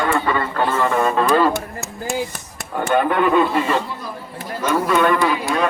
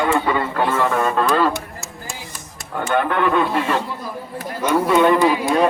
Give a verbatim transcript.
கல்யாண வேண்டுகள் அந்த அண்டர் ரெண்டு லைன் இருக்கு